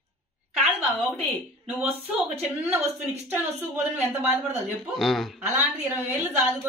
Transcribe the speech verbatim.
కాదు బాబా, ఒకటి నువ్వు వస్తువు ఒక చిన్న వస్తువు నీకు ఇష్టమైన వస్తువు పోతే నువ్వు ఎంత బాధపడతావు చెప్పు. అలాంటిది ఇరవై వేలు దాదుకో